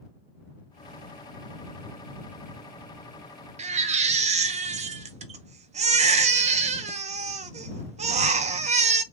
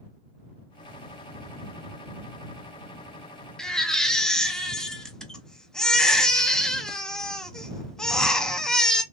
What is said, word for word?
(no speech)